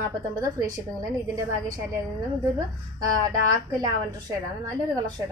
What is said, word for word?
നാൽപ്പത്തൊമ്പത് ഫ്രീ ഷിപ്പിംഗിലാണ്. ഇതിൻ്റെ ഭാഗ്യശാലിയിൽ നിന്നും ഇതൊരു ഡാർക്ക് ലാവൻഡർ ഷെയ്ഡാണ്, നല്ലൊരു കളർ ഷെയ്ഡാണ്.